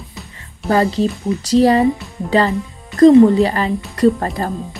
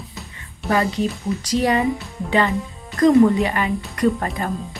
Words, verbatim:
bagi pujian dan kemuliaan kepadamu.